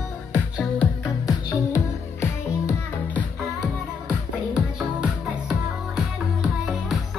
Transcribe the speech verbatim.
(no speech)